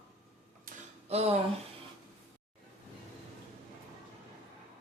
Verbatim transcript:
어